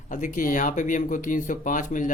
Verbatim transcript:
अब देखिए यहाँ पे भी हमको तीन सौ पाँच मिल जाए